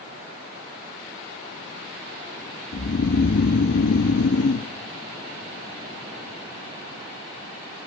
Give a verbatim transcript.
(no speech)